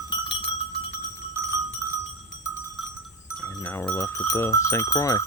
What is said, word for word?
And now we're left with the Saint Croix.